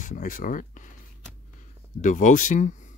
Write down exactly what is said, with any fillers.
Nice art. Devotion.